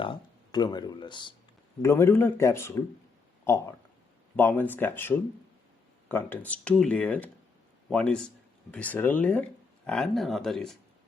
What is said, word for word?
the glomerulus. Glomerular capsule or Bowman's capsule contains two layers. One is visceral layer and another is